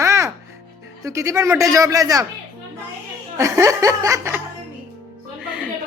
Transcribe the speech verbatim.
हा तू किती पण मोठ्या जॉबला जा